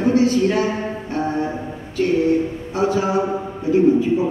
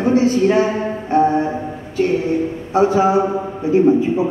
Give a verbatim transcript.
嗰陣時咧，誒即係歐洲嗰啲民主國家。